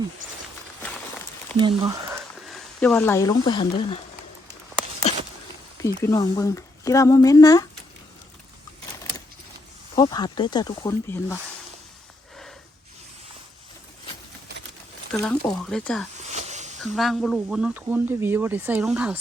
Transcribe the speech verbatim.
เงินบ่อย่าว่าไหลลงไปหันเด้อนะพี่พี่น้องเบิ่งกีฬาโมเมนต์นะพอผัดได้จ้ะทุกคนเห็นบ่กำลังออกเลยจ้ะข้างล่างบลูบนนทุนที่วีว่าได้ใส่รองเท้า